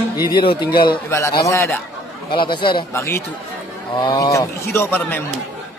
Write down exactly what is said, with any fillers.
Jadi dia udah tinggal. Di bawah atasnya ada. Bawah atasnya ada. Bagi itu. Oh. Isi do per mem.